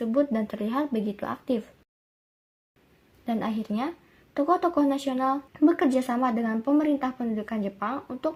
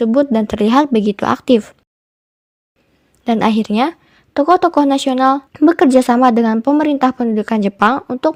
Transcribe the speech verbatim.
tersebut dan terlihat begitu aktif. Dan akhirnya, tokoh-tokoh nasional bekerja sama dengan pemerintah pendudukan Jepang untuk